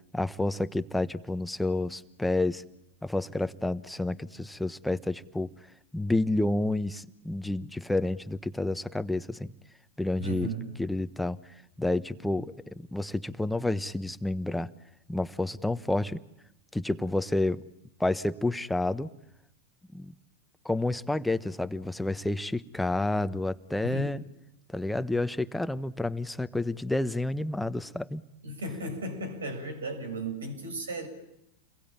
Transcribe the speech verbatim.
A força que tá, tipo, nos seus pés, a força gravitacional que tá nos seus pés tá, tipo, bilhões de diferente do que tá da sua cabeça, assim. Bilhões de Uhum. quilos e tal. Daí, tipo, eh, você, tipo, não vai se desmembrar. Uma força tão forte que, tipo, você vai ser puxado como um espaguete, sabe? Você vai ser esticado até, tá ligado? E eu achei, caramba, pra mim isso é coisa de desenho animado, sabe? É verdade, mano. Bem que o sério.